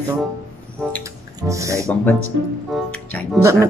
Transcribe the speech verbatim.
to sa ibang bansa. Chinese. Ba,